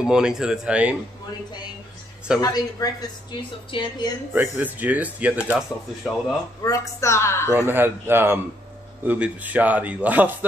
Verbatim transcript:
Good morning to the team. Morning team. So we're having breakfast juice of champions. Breakfast juice to get the dust off the shoulder. Rockstar. Ron had um, a little bit of shardy last